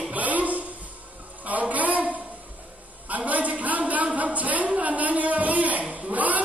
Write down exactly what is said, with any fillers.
Please? Okay. I'm going to count down from ten and then you're leaving. One.